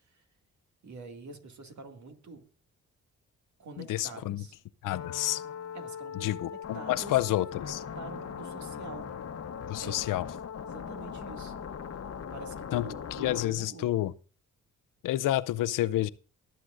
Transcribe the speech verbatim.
E aí as pessoas ficaram muito conectadas. Desconectadas. Elas ficaram muito Digo, umas com conectadas as e outras, desconectaram do social. do social. Exatamente isso. Parece que Tanto que às vezes tu. Exato, você vê.